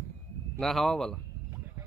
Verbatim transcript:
না হাওয়া বলো।